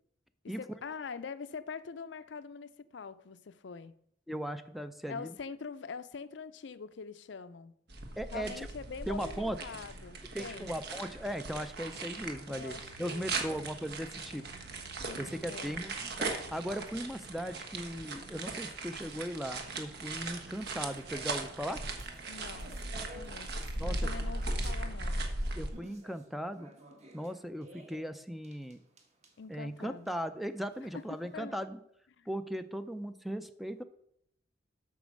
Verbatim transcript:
E Você- foi, Ah, deve ser perto do mercado municipal que você foi. eu acho que deve ser É o ali. centro, é o centro antigo que eles chamam. É, é tipo, Realmente é bem tem uma ponte? movimentado. Tem tipo uma Tem. ponte? É, então acho que é isso aí mesmo, ali. É os metrô, alguma coisa desse tipo. Eu sei que é bem. Agora eu fui em uma cidade que. Eu não sei se tu chegou aí lá. Eu fui em Cansado, você já ouviu falar? Não, não conheço. Nossa, Também não ouvi falar, não. eu fui encantado. Nossa, eu fiquei assim. É, Encantado. encantado. É, exatamente, a palavra é encantado. Porque todo mundo se respeita